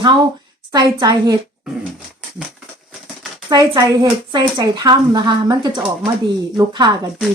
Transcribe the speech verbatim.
เฮาใส่ใจเฮ็ดใส่ใจเฮ็ดใส่ใจทำนะคะมันก็จะออกมาดีลูกค้าก็ดี